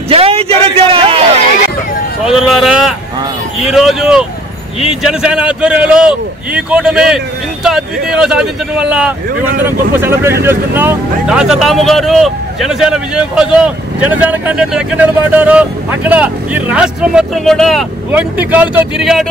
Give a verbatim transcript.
జై జనసేన సోదరులారా, ఈ రోజు ఈ జనసేన ఆధ్వర్యంలో ఈ కూటమి ఇంత అద్వితీయంగా సాధించడం వల్ల మేమందరం గొప్ప సెలబ్రేషన్ చేస్తున్నాం. దాస రాము గారు జనసేన విజయం కోసం జనసేన క్యాండిడేట్లు ఎక్కడ నిలబడ్డారో అక్కడ ఈ రాష్ట్రం మొత్తం కూడా ఒంటి కాలుతో తిరిగాడు.